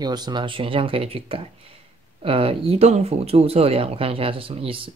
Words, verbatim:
有什么选项可以去改。呃，移动辅助测量，我看一下是什么意思。